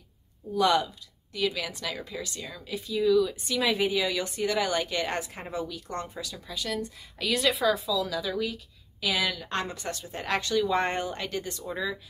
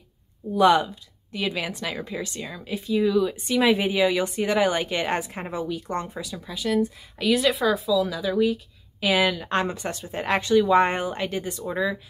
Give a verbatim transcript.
loved the Advanced Night Repair Serum. If you see my video, you'll see that I like it as kind of a week-long first impressions. I used it for a full another week, and I'm obsessed with it. Actually, while I did this order,